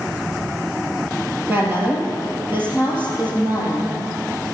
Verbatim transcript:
Grandmother, this house is mine.